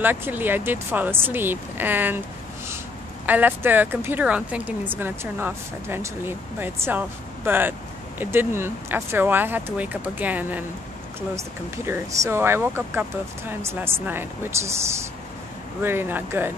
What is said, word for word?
Luckily, I did fall asleep, and I left the computer on thinking it's gonna turn off eventually by itself, but it didn't. After a while, I had to wake up again and close the computer. So I woke up a couple of times last night, which is really not good.